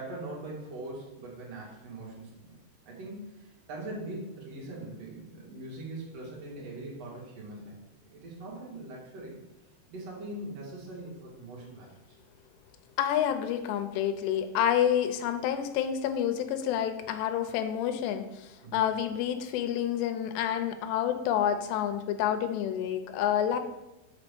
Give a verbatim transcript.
driven not by force but by natural emotions. I think that's a big reason be- music is present in every part of human life. It is not a luxury, it is something necessary for emotional balance. I agree completely. I sometimes think the music is like air of emotion. Uh, we breathe feelings in and our thoughts sounds without a music. Uh, like